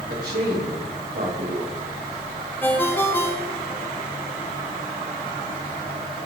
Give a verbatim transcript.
Achei quatro.